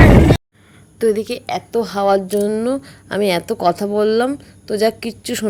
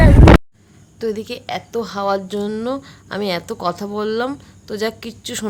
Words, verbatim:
তো এদিকে এত হাওয়ার জন্য আমি এত কথা বললাম, তো যাক কিচ্ছু